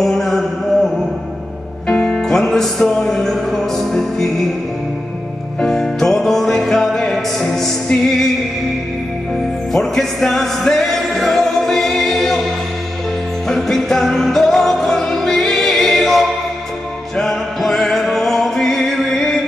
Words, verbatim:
un amor cuando estoy lejos de ti. Todo deja de existir porque estás dentro mío, palpitando conmigo. Ya no puedo